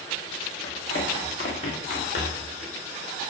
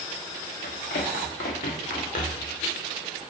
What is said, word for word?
(no speech)